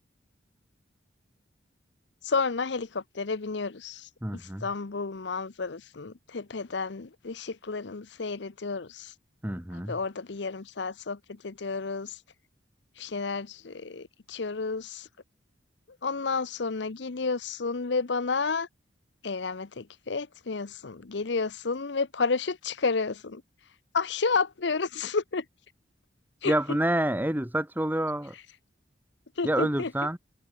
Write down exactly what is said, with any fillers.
Sonra helikoptere biniyoruz. Hı hı. İstanbul manzarasını tepeden ışıklarını seyrediyoruz. Hı hı. Tabii orada bir yarım saat sohbet ediyoruz. Bir şeyler e, içiyoruz. Ondan sonra geliyorsun ve bana evlenme teklifi etmiyorsun. Geliyorsun ve paraşüt çıkarıyorsun. Aşağı atlıyoruz. Ya bu ne? Eylül saçmalıyor. Ya ölürsen?